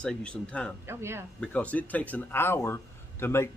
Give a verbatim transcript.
save you some time. Oh yeah. Because it takes an hour to make